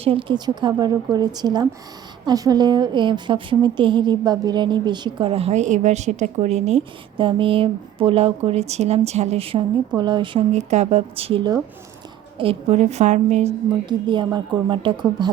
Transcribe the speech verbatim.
Special কিছু খাবারও করেছিলাম। আসলে সবসময় তেহেরি বা বিরিয়ানি বেশি করা হয়, এবার সেটা করিনি। তো আমি পোলাও করেছিলাম ঝালের সঙ্গে, পোলাওয়ের সঙ্গে কাবাব ছিল। এরপরে ফার্মের মুরগি দিয়ে আমার কোরমাটা খুব ভালো